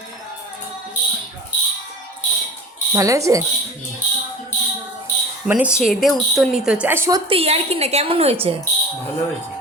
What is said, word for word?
ভালো হয়েছে? মানে সেদে উত্তর নিতে হচ্ছে। আর সত্যি আর কি না, কেমন হয়েছে? ভালো হয়েছে।